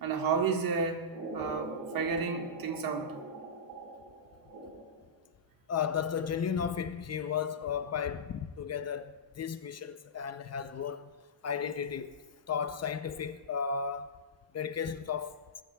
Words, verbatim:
and how is uh, uh, figuring things out. Uh, that's the genuine of it. He was uh, pied together these missions and has own identity, thought, scientific uh, dedications of